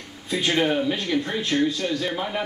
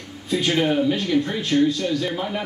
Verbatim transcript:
Featured a Michigan preacher who says there might not